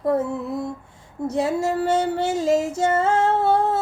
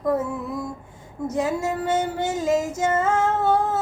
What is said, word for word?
जन्म मिल जाओ।